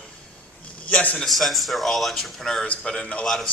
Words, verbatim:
Yes, in a sense, they're all entrepreneurs, but in a lot of